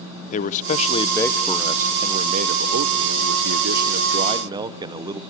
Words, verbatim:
They were specially baked for us and were made of oatmeal with the addition of dried milk and a little